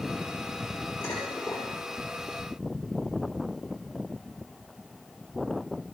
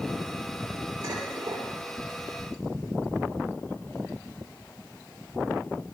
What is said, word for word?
(no speech)